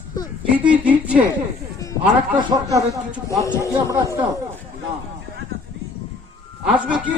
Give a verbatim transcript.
দিদি দিচ্ছে আর একটা সরকারের কিছু পাচ্ছে কি আমরা একটা না আসবে কি